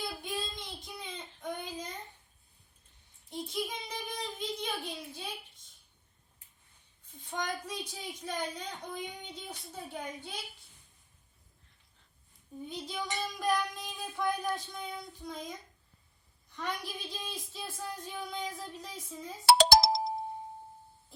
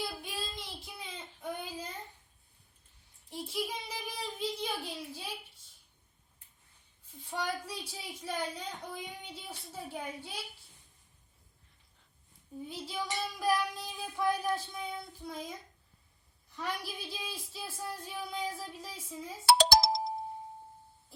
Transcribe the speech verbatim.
Bir mi iki mi öyle. İki günde bir video gelecek. Farklı içeriklerle oyun videosu da gelecek. Videolarımı beğenmeyi ve paylaşmayı unutmayın. Hangi videoyu istiyorsanız yoruma yazabilirsiniz.